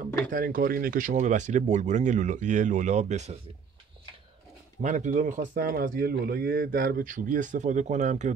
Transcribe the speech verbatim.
بهترین کار اینه که شما به وسیله بلبورنگ لولا یه لولا بسازید. من ابتدا میخواستم از یه لولای درب چوبی استفاده کنم که